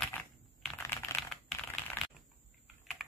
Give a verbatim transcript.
(no speech)